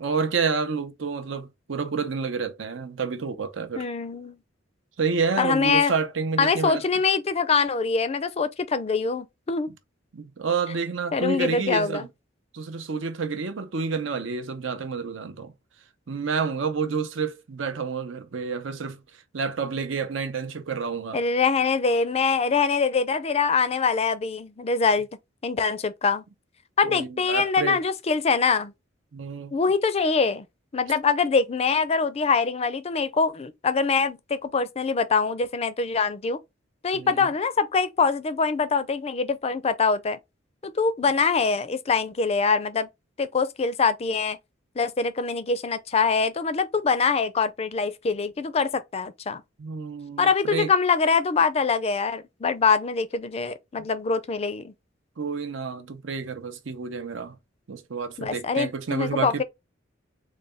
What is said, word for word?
और क्या यार, लोग तो मतलब पूरा पूरा दिन लगे रहते हैं, तभी तो हो पाता है फिर। हम्म। सही है और यार, शुरू हमें स्टार्टिंग में हमें जितनी मेहनत। सोचने में ही इतनी थकान हो रही है, मैं तो सोच के थक गई हूँ। और देखना तू ही करूंगी तो करेगी क्या ये होगा। सब। तू सिर्फ सोच के थक रही है, पर तू ही करने वाली है ये सब, जहां तक मैं तेरे को जानता हूँ। मैं हूँगा वो जो सिर्फ बैठा हुआ घर पे, या फिर सिर्फ लैपटॉप लेके अपना इंटर्नशिप कर रहा हूँ। रहने दे, मैं रहने दे बेटा, तेरा आने वाला है अभी रिजल्ट इंटर्नशिप का। और कोई देख तेरे अंदर प्रे। ना जो स्किल्स है ना, हम्म। वो ही तो चाहिए। मतलब अगर देख, मैं अगर होती हायरिंग वाली तो मेरे को, अगर मैं तेरे को पर्सनली बताऊं, जैसे मैं तुझे जानती हूँ, तो एक पता हम्म। होता है ना, सबका एक पॉजिटिव पॉइंट पता होता है, एक नेगेटिव पॉइंट पता होता है। तो तू बना है इस लाइन के लिए यार, मतलब तेरे को स्किल्स आती है, प्लस तेरा कम्युनिकेशन अच्छा है, तो मतलब तू बना है कॉर्पोरेट लाइफ के लिए कि तू कर सकता है अच्छा। और हम्म, अभी प्रे। तुझे कम लग रहा है तो बात अलग है यार, बट बाद में देखियो तुझे मतलब ग्रोथ मिलेगी। कोई ना, तू प्रे कर बस कि हो जाए मेरा। उसके बाद फिर बस देखते अरे हैं कुछ ना तू कुछ मेरे को बाकी। पॉकेट